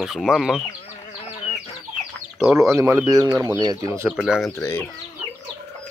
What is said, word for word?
con su mamá. Todos los animales viven en armonía, aquí no se pelean entre ellos.